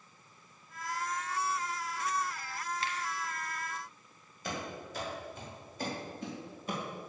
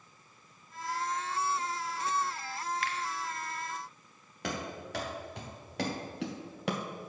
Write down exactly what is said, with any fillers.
(no speech)